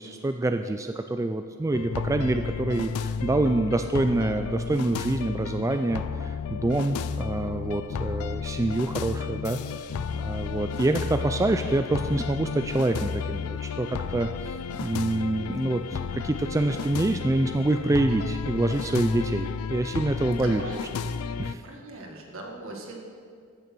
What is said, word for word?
стоит гордиться, который вот, ну или, по крайней мере, который дал им достойное, достойную жизнь, образование, дом, вот, семью хорошую, да, вот. И я как-то опасаюсь, что я просто не смогу стать человеком таким, вот, что как-то, ну вот, какие-то ценности у меня есть, но я не смогу их проявить и вложить в своих детей. Я сильно этого боюсь.